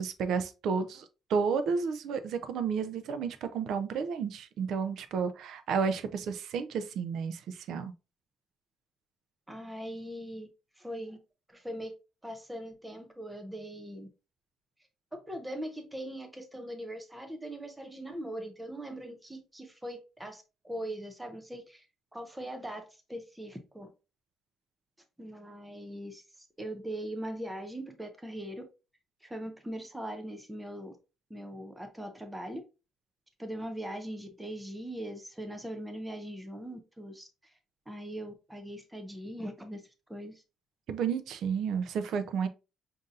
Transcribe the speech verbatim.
Se pegasse todos todas as as economias literalmente pra comprar um presente. Então, tipo, eu acho que a pessoa se sente assim, né, especial. Aí foi foi meio que passando o tempo, eu dei o problema é que tem a questão do aniversário e do aniversário de namoro, então eu não lembro em que que foi as coisas, sabe, não sei qual foi a data específico. Mas eu dei uma viagem para o Beto Carreiro, que foi meu primeiro salário nesse meu meu atual trabalho. Tipo, eu dei uma viagem de três dias, foi nossa primeira viagem juntos, aí eu paguei estadia, todas essas coisas. Que bonitinho. Você foi com ele?